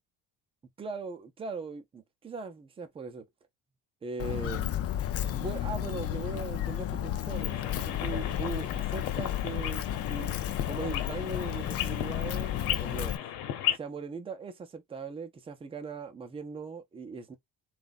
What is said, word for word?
Claro, claro, quizás, quizás por eso. Eh, bue- ah, bueno, me voy a entender tu posición. Entonces tú, tú aceptas que si como hay un rango de, de posibilidades, por ejemplo, que sea morenita es aceptable, que sea africana más bien no, y, y es